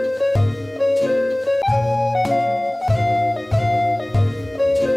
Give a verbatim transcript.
(no speech)